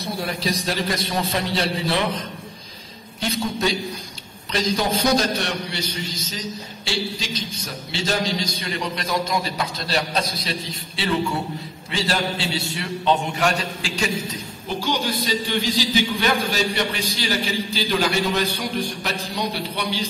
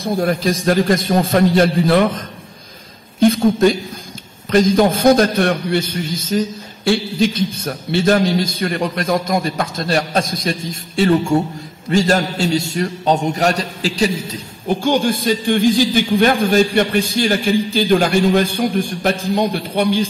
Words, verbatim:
de la Caisse d'allocation familiale du Nord, Yves Coupé, président fondateur du S E J C et d'Eclipse, mesdames et messieurs les représentants des partenaires associatifs et locaux, mesdames et messieurs en vos grades et qualités. Au cours de cette visite découverte, vous avez pu apprécier la qualité de la rénovation de ce bâtiment de trois mille